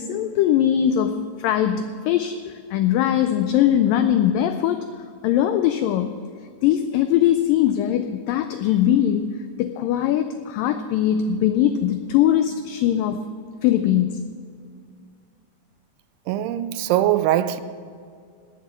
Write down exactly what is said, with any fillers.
Simple meals of fried fish and rice and children running barefoot along the shore. These everyday scenes, right, that reveal the quiet heartbeat beneath the tourist sheen of Philippines. Mm, so right